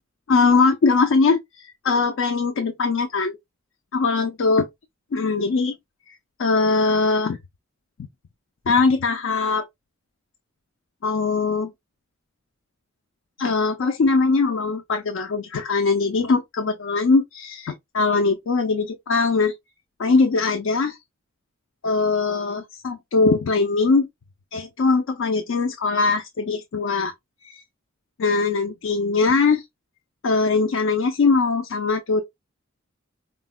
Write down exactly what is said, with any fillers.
Eee, nggak maksudnya, eee, planning ke depannya kan. Nah, kalau untuk mmm, jadi, eee, sekarang lagi tahap mau eee, apa sih namanya, membangun keluarga baru gitu kan. Nah, jadi tuh kebetulan calon itu lagi di Jepang. Nah, paling juga ada, eee, satu planning, yaitu untuk lanjutin sekolah studi S dua. Nah, nantinya, eee, rencananya sih mau sama tuh